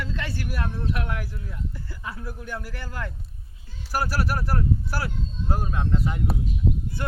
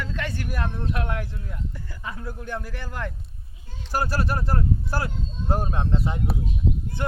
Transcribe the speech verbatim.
আমি খাইছি মিয়া আমি উল্টা লাগাইছো মিয়া আমরা করি আপনি খাইল ভাই চলো চলো চলো চলো চলো বাবুর মে আমরা সাইল করুন না